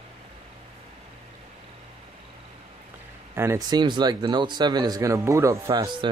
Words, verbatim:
And it seems like the Note seven is going to boot up faster.